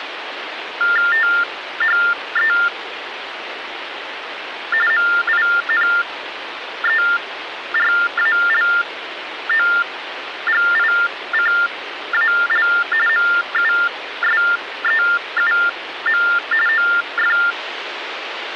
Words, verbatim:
(no speech)